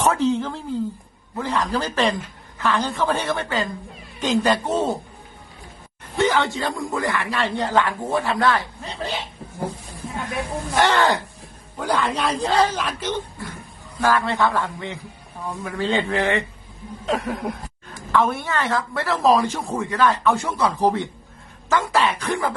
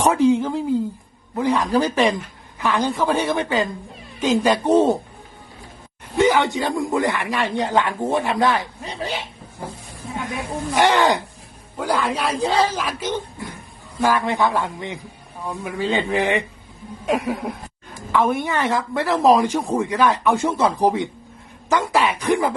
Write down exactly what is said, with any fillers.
ข้อดีก็ไม่มีบริหารก็ไม่เป็นหาเงินเข้าประเทศก็ไม่เป็นเก่งแต่กู้นี่เอาจริงนะมึงบริหารงานอย่างเงี้ยหลานกูก็ทำได้เออบริหารงานอย่างเงี้ยหลานกูน่ารักไหมครับหลานเองอ๋อมันไม่เล่นเลยเอาง่ายๆครับไม่ต้องมองในช่วงโควิดก็ได้เอาช่วงก่อนโควิดตั้งแต่ขึ้นมา